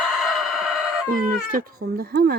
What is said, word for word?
on üçte toxumda hemen